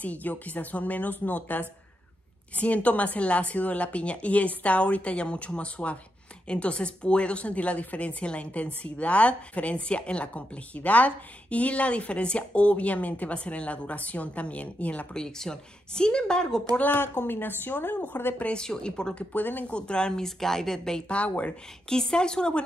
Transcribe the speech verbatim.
quizás son menos notas. Siento más el ácido de la piña y está ahorita ya mucho más suave. Entonces puedo sentir la diferencia en la intensidad, diferencia en la complejidad y la diferencia obviamente va a ser en la duración también y en la proyección. Sin embargo, por la combinación a lo mejor de precio y por lo que pueden encontrar mis Guided Bay Power, quizá es una buena